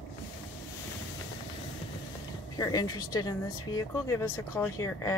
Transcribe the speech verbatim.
If you're interested in this vehicle, give us a call here at